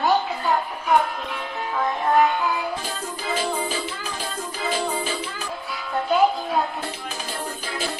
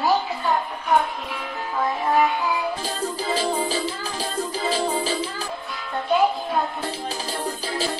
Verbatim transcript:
Make a cup of coffee for your head. They'll get you up and